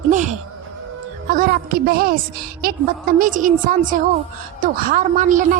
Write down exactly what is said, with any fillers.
इन्हें है। अगर आपकी बहस एक बदतमीज इंसान से हो तो हार मान लेना